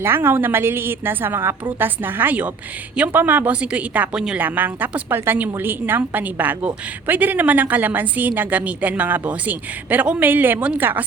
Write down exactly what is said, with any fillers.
langaw na maliliit na sa mga prutas na hayop, yung pa mga bossing ko itapon nyo lamang tapos palitan nyo muli ng panibago. Pwede rin naman ang kalamansi na gamitin mga bossing. Pero kung may lemon ka,